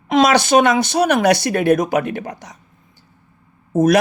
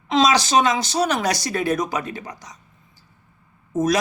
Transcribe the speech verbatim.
Marsonang sonang nasi dari padi de pata. Ulah